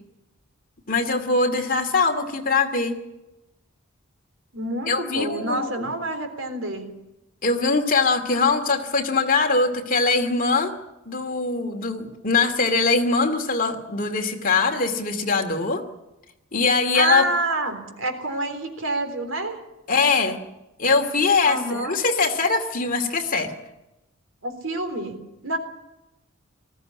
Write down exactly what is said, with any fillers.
Mas eu vou deixar salvo aqui para ver. Muito Eu vi bom. um, Nossa, não vai arrepender. eu vi um Sherlock Holmes, só que foi de uma garota, que ela é irmã do, do... Na série, ela é irmã do, Sherlock- do desse cara, desse investigador. E aí ela... Ah, é com o Henry Cavill, né? É, eu vi essa. Eu não Aham. sei se é série ou filme, acho que é série. O filme. Não.